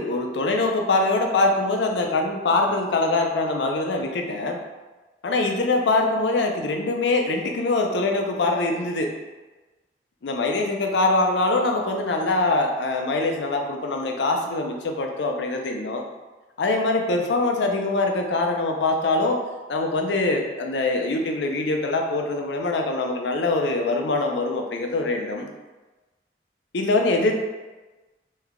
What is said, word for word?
ஒரு தொலைநோக்கு பார்வையோட பார்க்கும்போது அந்த கண் பார்க்கறதுக்கு அழகா இருக்கிற அந்த மகிழ் தான் விட்டுட்டேன். ஆனா இதுல பார்க்கும்போது எனக்கு இது ரெண்டுமே ரெண்டுக்குமே ஒரு தொலைநோக்கு பார்வை இருந்தது. இந்த மைலேஜ் இருக்க கார் வாங்குனாலும் நமக்கு வந்து நல்லா அ மைலேஜ் நல்லா குடுக்கும். நம்முடைய காசுகள மிச்சப்படுத்தும் அப்படிங்கிறது இன்னும். அதே மாரி பெர்ஃபார்மன்ஸ் அதிகமா இருக்க கார நம்ம பார்த்தாலும், நமக்கு வந்து அந்த YouTubeல வீடியோக்கெல்லாம் போடுறது மூலியமா நாங்க நமக்கு நல்ல ஒரு வருமானம் வரும் அப்படிங்கிறது ஒரு எண்ணம். இதுல வந்து எது